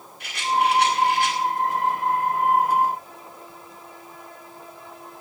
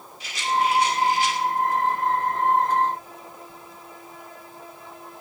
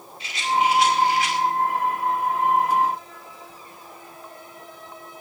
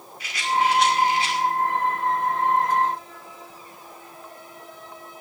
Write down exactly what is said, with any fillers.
(no speech)